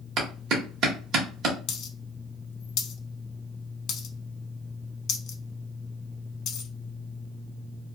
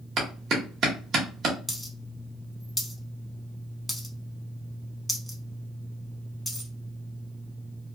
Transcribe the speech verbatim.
(no speech)